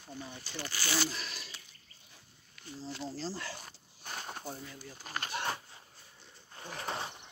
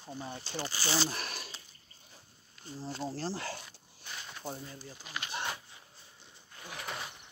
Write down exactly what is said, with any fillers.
har märkt kroppen den här gången. Var det medvetet.